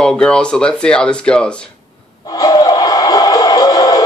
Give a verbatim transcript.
Oh girls, so let's see how this goes.